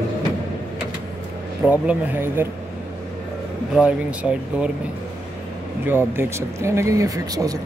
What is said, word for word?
Problem है इधर driving side door में, जो आप देख सकते हैं, लेकिन ये फिक्स हो सकता है।